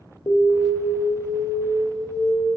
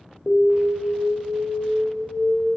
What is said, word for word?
(no speech)